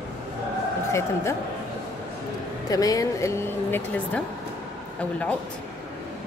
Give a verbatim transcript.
الخاتم ده، كمان النكلس ده او العقد